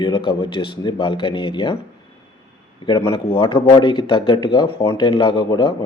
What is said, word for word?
వీడియోలో కవర్ చేస్తుంది balcony area. ఇక్కడ మనకు వాటర్ బాడీకి తగ్గట్టుగా ఫౌంటైన్ లాగా కూడా